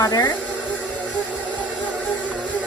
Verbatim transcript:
water.